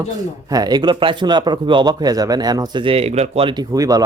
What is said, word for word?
হ্যাঁ, এগুলোর প্রাইস শুনলে আপনারা খুবই অবাক হয়ে যাবেন। এন্ড হচ্ছে যে এগুলোর কোয়ালিটি খুবই ভালো।